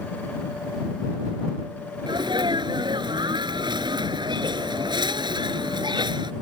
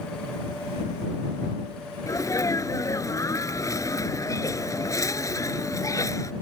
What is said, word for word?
(no speech)